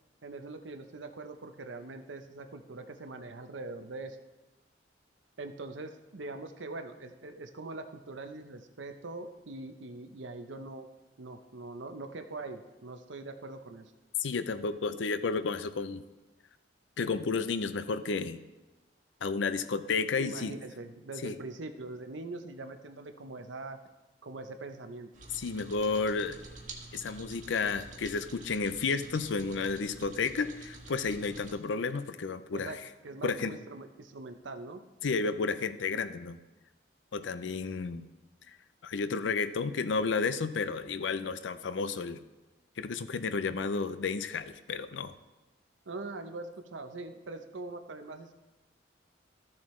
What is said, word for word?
En eso es lo que yo no estoy de acuerdo porque realmente es esa cultura que se maneja alrededor de eso. Entonces, digamos que, bueno, es, es- es como la cultura del irrespeto y, y, y ahí yo no, no, no, no, no quepo ahí, no estoy de acuerdo con eso. Sí, yo tampoco estoy de acuerdo con eso, con que con puros niños mejor que a una discoteca y sí, Imagínese, desde el sí, principio, desde niños y ya metiéndole como esa, como ese pensamiento. sí, mejor esa música que se escuchen en fiestas o en una discoteca, pues ahí no hay tanto problema porque va pura, Exacto, que es pura más como gente, instrumen- instrumental, ¿no? sí, ahí va pura gente grande, ¿no? O también hay otro reggaetón que no habla de eso, pero igual no es tan famoso. El, creo que es un género llamado dancehall, pero no. Ah, algo he escuchado, sí, pero es como también más